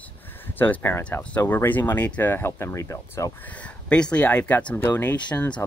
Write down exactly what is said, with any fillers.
So his parents' house. So we're raising money to help them rebuild. So basically, I've got some donations. I'll